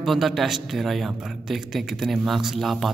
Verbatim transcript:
बंदा टेस्ट दे रहा है यहाँ पर, देखते हैं कितने मार्क्स ला पाता